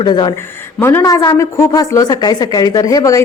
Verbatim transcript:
पुढे जाऊन. म्हणून आज आम्ही खूप हसलो सकाळी सकाळी. तर हे बघा